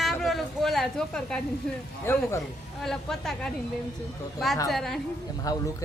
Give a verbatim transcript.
આપણે ઓલું ઓલા જોકર કાઢીને એવું કરું ઓલા પત્તા કાઢીને દેમ છું બાદશાહ રાણી એમ હાવ લુક